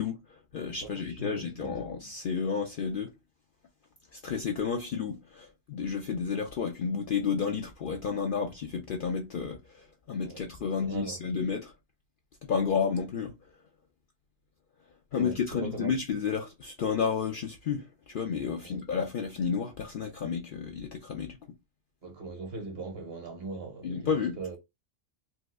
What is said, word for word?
Euh, je sais pas, j'avais quel âge, j'étais en C E un, C E deux, stressé comme un filou. Je fais des allers-retours avec une bouteille d'eau d'un litre pour éteindre un arbre qui fait peut-être un mètre, euh, un mètre quatre-vingt-dix, deux mètres. C'était pas un grand arbre non plus. Hein. un mètre quatre-vingt-dix, deux mètres, je fais des allers-retours. C'était un arbre, je sais plus, tu vois, mais au fin- à la fin il a fini noir, personne n'a cramé qu'il était cramé du coup. Bah, comment ils ont fait, tes parents, quand ils voient un arbre noir, Ils n'ont pas ils vu. pas.